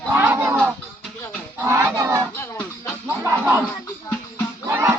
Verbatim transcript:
Ada. Ada.